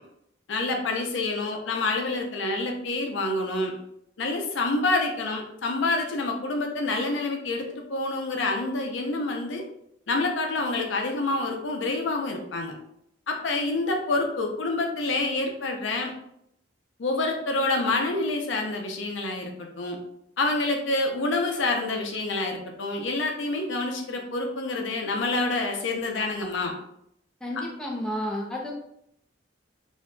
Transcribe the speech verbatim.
நல்ல பணி செய்யணும். நம்ம அலுவலகத்தில நல்ல பேர் வாங்கணும். நல்ல சம்பாதிக்கணும். சம்பாதிச்சு நம்ம குடும்பத்த நல்ல நிலைமைக்கு எடுத்துட்டு போகணுங்கிற அந்த எண்ணம் வந்து நம்மள காட்டிலும் அவங்களுக்கு அதிகமாவும் இருக்கும். விரைவாவும் இருப்பாங்க. அப்ப இந்த பொறுப்பு குடும்பத்தில ஏற்படுற ஒவ்வொருத்தரோட மனநிலை சார்ந்த விஷயங்களா இருக்கட்டும், அவங்களுக்கு உணவு சார்ந்த விஷயங்களா இருக்கட்டும், எல்லாத்தையுமே கவனிச்சுக்கிற பொறுப்புங்கிறது நம்மளோட சேர்ந்தது தானங்கம்மா. கண்டிப்பாம்மா. அது